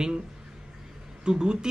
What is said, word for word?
To do